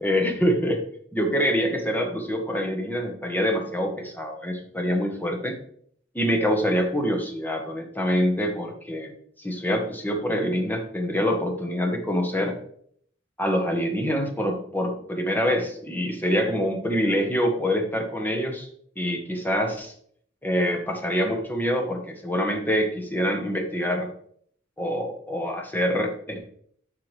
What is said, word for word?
Eh, yo creería que ser abducido por alienígenas estaría demasiado pesado, ¿eh? Eso estaría muy fuerte y me causaría curiosidad, honestamente, porque si soy abducido por alienígenas, tendría la oportunidad de conocer a los alienígenas por, por primera vez y sería como un privilegio poder estar con ellos y quizás eh, pasaría mucho miedo porque seguramente quisieran investigar o, o hacer